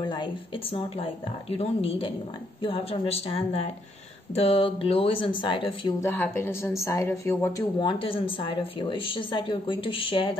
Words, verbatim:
life. It's not like that. You don't need anyone. You have to understand that the glow is inside of you, the happiness is inside of you, what you want is inside of you. It's just that you're going to share